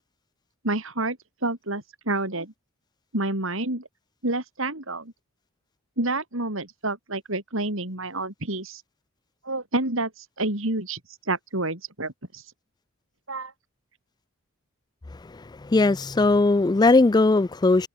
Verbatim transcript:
My heart felt less crowded, my mind less tangled. That moment felt like reclaiming my own peace, and that's a huge step towards purpose. Yes, so letting go of closure